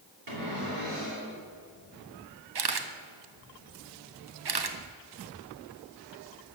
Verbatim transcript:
(no speech)